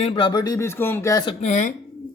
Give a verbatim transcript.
property भी इसको हम कह सकते हैं